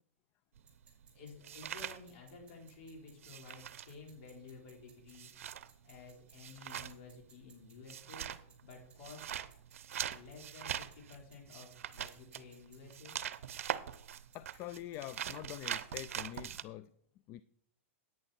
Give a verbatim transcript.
Is, is there any other country which provides same valuable degree as any university in U S A but costs less than fifty percent of what you pay in U S A? Actually, I've not done a research on it, but with